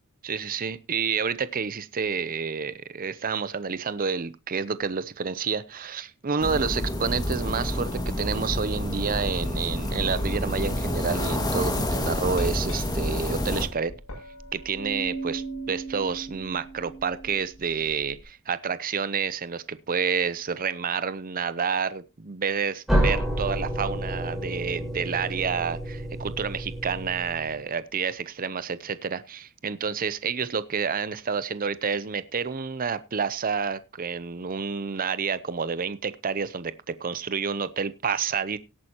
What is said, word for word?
Sí, sí, sí. Y ahorita que hiciste, eh, estábamos analizando el qué es lo que los diferencia. Uno de los exponentes más fuertes que tenemos hoy en día en, en, en la Riviera Maya en general y en todo Quintana Roo es este Hotel Xcaret, que tiene pues estos macroparques de atracciones en los que puedes remar, nadar, ves, ver toda la fauna de, del área, eh, cultura mexicana, eh, actividades extremas, etcétera. Entonces, ellos lo que han estado haciendo ahorita es meter una plaza en un área como de veinte hectáreas donde te construye un hotel pasadito